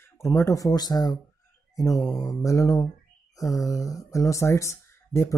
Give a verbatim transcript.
Chromatophores have, you know, melano, uh, melanocytes. They